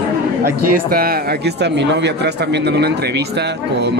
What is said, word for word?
Aquí está, aquí está mi novia atrás también dando una entrevista con